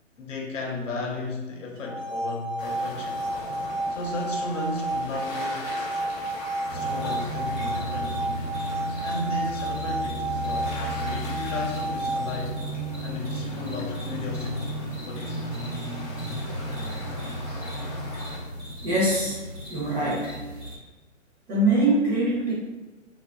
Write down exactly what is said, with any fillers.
They can value the effort over perfection. So such students learn students thinking differently, and they celebrate it. So education classroom is alive and it is full of curiosity. What do you say? Yes, you're right. The main critic